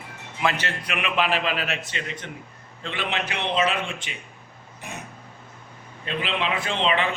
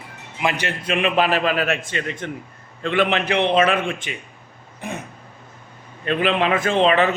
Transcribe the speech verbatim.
মানুষের জন্য বানায় বানায় রাখছে, দেখছেন এগুলো মানুষও অর্ডার করছে, এগুলো মানুষও অর্ডার